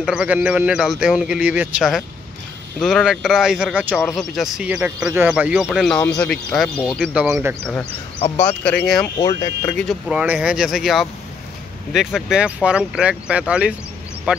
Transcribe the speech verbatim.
Centre पे गन्ने वन्ने डालते हैं उनके लिए भी अच्छा है। दूसरा ट्रैक्टर है आइसर का चार सौ पिचासी। ये ट्रैक्टर जो है भाइयों अपने नाम से बिकता है, बहुत ही दबंग ट्रैक्टर है। अब बात करेंगे हम ओल्ड ट्रैक्टर की जो पुराने हैं, जैसे कि आप देख सकते हैं फार्म ट्रैक पैंतालीस, पर